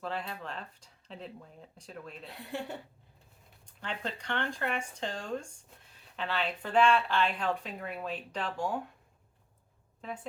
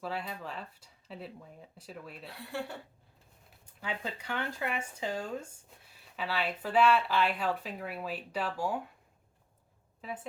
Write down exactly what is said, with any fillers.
what I have left. I didn't weigh it. I should have weighed it. I put contrast toes, and I for that I held fingering weight double. Did I say